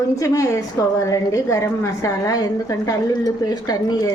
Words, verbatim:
కొంచెమే వేసుకోవాలండి గరం మసాలా, ఎందుకంటే అల్లుల్లి పేస్ట్ అన్నీ